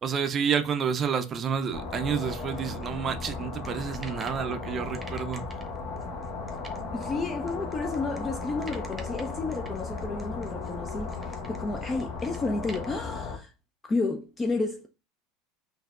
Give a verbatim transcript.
O sea, sí, ya cuando ves a las personas años después dices, no manches, no te pareces nada a lo que yo recuerdo. Sí, fue muy curioso, ¿no? Yo es que yo no lo reconocí, él sí me reconoció, pero yo no lo reconocí. Fue como, ay, eres fulanita, y yo, ¡ah! Yo, ¿quién eres?